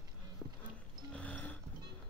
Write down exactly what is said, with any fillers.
(no speech)